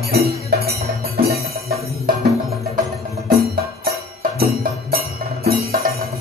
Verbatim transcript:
(no speech)